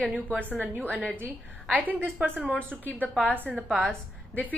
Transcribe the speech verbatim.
a new person, a new energy. I think this person wants to keep the past in the past. They feel